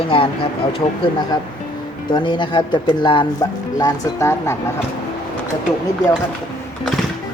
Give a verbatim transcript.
งานครับเอาโชคขึ้นนะครับตัวนี้นะครับจะเป็นลานลานสตาร์ทหนักนะครับกระตุกนิดเดียวครับ